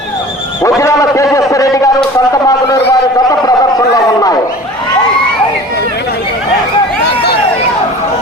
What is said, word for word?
వజ్రాల తేజస్వర రెడ్డి గారు సంతమాగులూరు వారి గత ప్రదర్శనలో ఉన్నాయి.